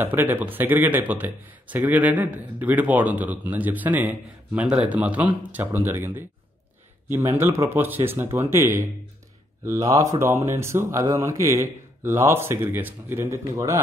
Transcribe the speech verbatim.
Separate అయిపోతాయి, segregate అయిపోతాయి. Segregate అంటే విడిపోవడం జరుగుతుందని చెప్పని మెండల్ అయితే మాత్రం చెప్పడం జరిగింది. ఈ మెండల్ ప్రపోజ్ చేసినటువంటి లా ఆఫ్ డామినెన్స్, అదే మనకి లా ఆఫ్ సెగ్రిగేషన్, ఈ రెండింటిని కూడా